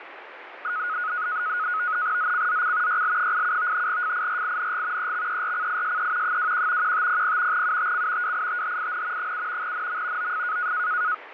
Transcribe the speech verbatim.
(no speech)